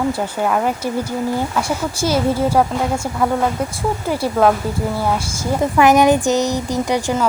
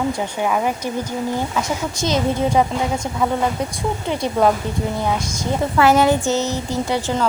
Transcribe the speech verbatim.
যশোরে আরও একটি ভিডিও নিয়ে। আশা করছি এই ভিডিওটা আপনাদের কাছে ভালো লাগবে। ছোট্ট একটি ব্লগ ভিডিও নিয়ে আসছি। তো ফাইনালি যেই দিনটার জন্য